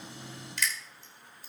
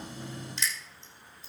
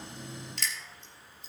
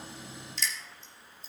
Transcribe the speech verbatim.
(no speech)